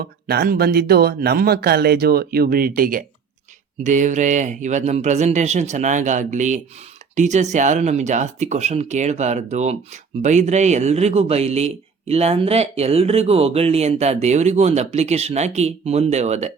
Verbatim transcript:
ನಾನು ಬಂದಿದ್ದು ನಮ್ಮ ಕಾಲೇಜು ಯು ಬಿ ಡಿ ಟಿಗೆ. ದೇವ್ರೇ, ಇವತ್ತು ನಮ್ಮ ಪ್ರೆಸೆಂಟೇಷನ್ ಚೆನ್ನಾಗಾಗಲಿ, ಟೀಚರ್ಸ್ ಯಾರು ನಮಗೆ ಜಾಸ್ತಿ ಕ್ವಶನ್ ಕೇಳಬಾರ್ದು, ಬೈದರೆ ಎಲ್ರಿಗೂ ಬೈಲಿ, ಇಲ್ಲಾಂದರೆ ಎಲ್ರಿಗೂ ಹೊಗಳ್ಳಿ ಅಂತ ದೇವರಿಗೂ ಒಂದು ಅಪ್ಲಿಕೇಶನ್ ಹಾಕಿ ಮುಂದೆ ಹೋದೆ.